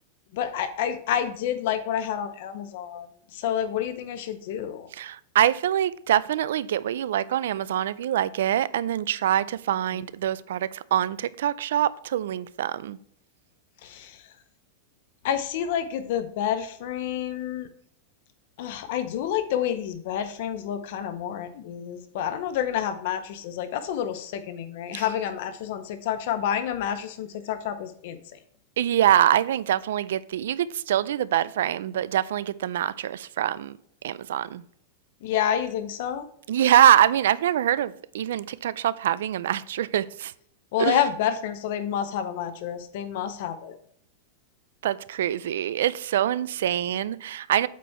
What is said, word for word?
But I, I, I did like what I had on Amazon. So like, what do you think I should do? I feel like definitely get what you like on Amazon if you like it, and then try to find those products on TikTok Shop to link them. I see like the bed frame. Ugh, I do like the way these bed frames look kind of more anyways, but I don't know if they're gonna have mattresses. Like that's a little sickening, right? Having a mattress on TikTok Shop, buying a mattress from TikTok Shop is insane. Yeah, I think definitely get the, you could still do the bed frame, but definitely get the mattress from Amazon. Yeah, you think so? Yeah, I mean, I've never heard of even TikTok Shop having a mattress. Well, they have bed frames, so they must have a mattress. They must have it. That's crazy. It's so insane. I know